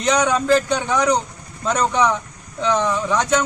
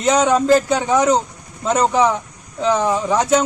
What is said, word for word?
BR Ambedkar గారు మరి ఒక రాజ్యాంగ